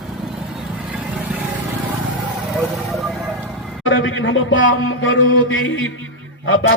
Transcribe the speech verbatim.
Vigham karo